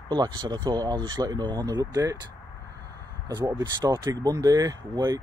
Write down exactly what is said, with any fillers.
But like I said, I thought I'll just let you know on an update, as what will be starting Monday, week